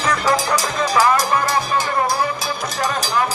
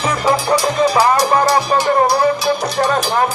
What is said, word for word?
পক্ষ থেকে বারবার আপনাদের অনুরোধ করছি, যারা